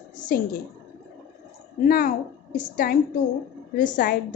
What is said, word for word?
singing. Now it's time to recite